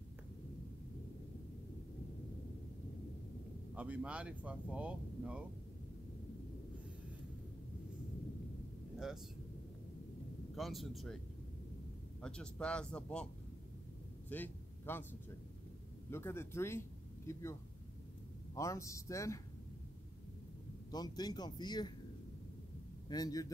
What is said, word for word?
I'll be mad if I fall. No. Yes. Concentrate. I just passed a bump. See? Concentrate. Look at the tree. Keep your arms stand. Don't think on fear. And you're done.